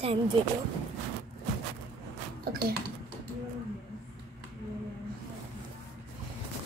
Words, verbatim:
time video. Okay.